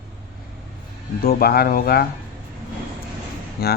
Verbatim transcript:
दो बाहर होगा, यहाँ